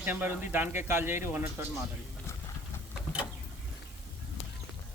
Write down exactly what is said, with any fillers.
number ఉంది, దానికే call చేయండి, ఓనర్ తోటి మాట్లాడి